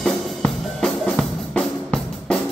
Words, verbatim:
(no speech)